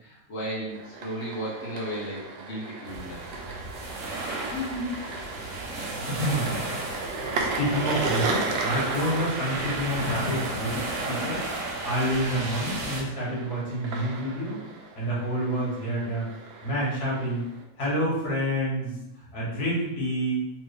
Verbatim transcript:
while slowly walking away like guilty criminals. Speaking of weather, my coworker started sitting on traffic unexpected early in the morning and started watching a new video, and the whole world heard the man shouting, "Hello, friends! Uh, drink tea!"